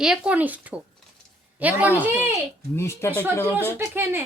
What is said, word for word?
একনিষ্ঠ একনিষ্ঠ নিষ্ঠাটা কি বলতো? খেয়ে নে